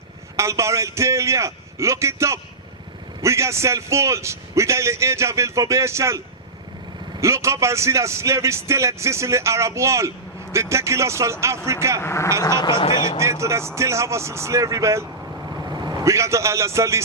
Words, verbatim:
Albarel tell you, look it up. We got cell phones. We got the age of information. Look up and see that slavery still exists in the Arab world. They taking us from Africa and up until the day to that still have us in slavery, man. We got to understand these